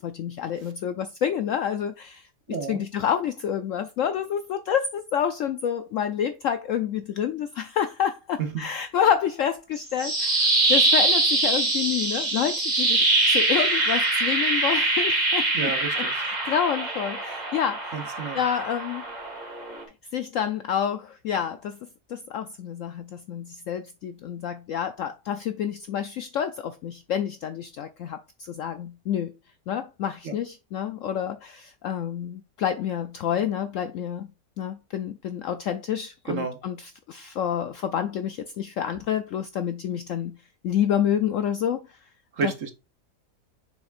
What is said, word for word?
wollt ihr mich alle immer zu irgendwas zwingen, ne? Also, ich zwinge dich doch auch nicht zu irgendwas, ne? Das ist so das ist auch schon so mein Lebtag irgendwie drin. Das Mhm. so habe ich festgestellt, das verändert sich ja irgendwie nie, ne? Leute, die dich zu irgendwas zwingen wollen. Ja, richtig. Grauenvoll. Ja, Ganz genau. da, ähm, sich dann auch ja, das ist das ist auch so 'ne Sache, dass man sich selbst liebt und sagt: „Ja, da dafür bin ich zum Beispiel stolz auf mich“, wenn ich dann die Stärke habe zu sagen: „Nö, ne, mache ich Ja. nicht“, ne? Oder, ähm, bleib mir treu, ne? Bleib mir ne, bin bin authentisch und Genau. und v ver verwandle mich jetzt nicht für andere, bloß damit die mich dann lieber mögen oder so. Das Richtig.